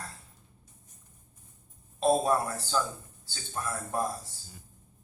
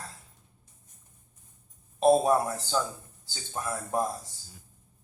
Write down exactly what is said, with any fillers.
all while my son sits behind bars.